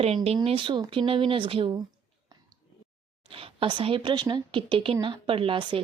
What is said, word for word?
Trending नेसू की नवीनच घेऊ? असाही प्रश्न कित्येकींना पडला असेल.